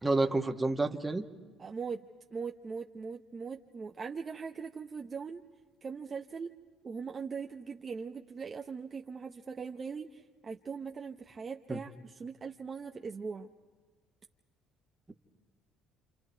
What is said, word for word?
هو ده الكومفورت زون بتاعتك يعني؟ آه، موت موت موت موت موت موت. عندي كام حاجه كده كومفورت زون، كام مسلسل وهما اندر ريتد جدا، يعني ممكن تلاقي اصلا ممكن يكون محدش بيتفرج عليهم غيري. عدتهم مثلا في الحياه مم. بتاع خمسمية الف مره في الاسبوع.